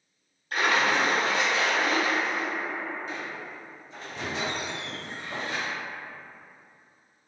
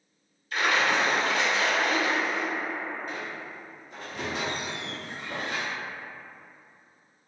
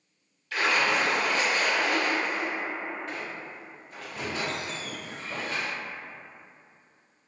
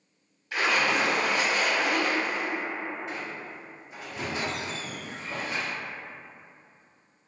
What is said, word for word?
(no speech)